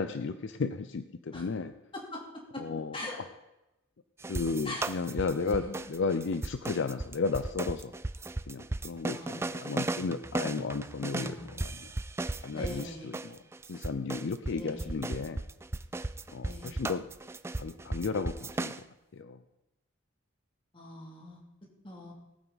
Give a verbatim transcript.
사실 이렇게 생각할 수 있기 때문에 어, 그 그냥 야 내가 내가 이게 익숙하지 않아서 내가 낯설어서 그냥 그런 거지. I'm unfamiliar. I'm not used to it. Since I'm new. 이렇게 얘기하시는 게 어, 훨씬 더 강, 간결하고